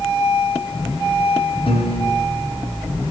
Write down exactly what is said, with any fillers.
(no speech)